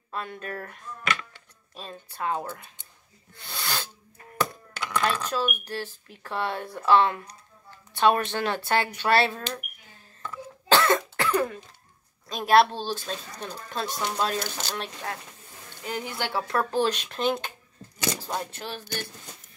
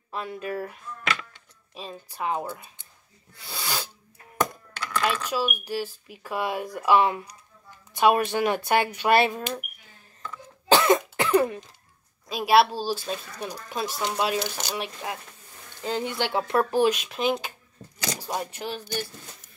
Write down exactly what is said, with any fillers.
under, and tower. I chose this because um, tower's an attack driver, and Gabu looks like he's gonna punch somebody or something like that. And he's like a purplish pink, so I chose this.